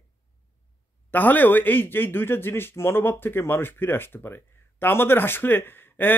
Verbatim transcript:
তাহলেও এই এই দুইটা জিনিস মনোভাব থেকে মানুষ ফিরে আসতে পারে। তা আমাদের আসলে